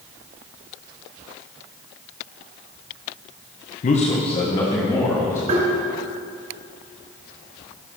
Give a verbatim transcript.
Musso said nothing more.